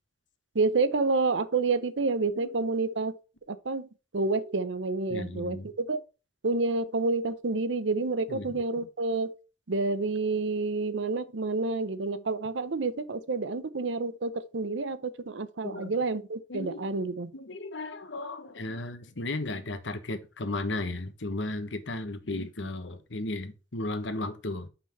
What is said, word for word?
Biasanya kalau aku lihat itu ya biasanya komunitas apa Gowes ya namanya ya, Gowes Hmm. itu tuh punya komunitas sendiri, jadi mereka punya Hmm. rute dari mana ke mana gitu. Nah kalau kakak tuh biasanya kalau sepedaan tuh punya rute tersendiri atau cuma asal aja lah yang penting sepedaan gitu? Ya, sebenarnya nggak ada target kemana ya, cuma kita lebih ke ini ya, meluangkan waktu.